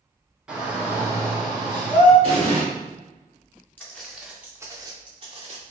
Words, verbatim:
(no speech)